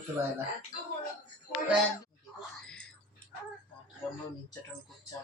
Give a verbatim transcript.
নির্যাতন করছে।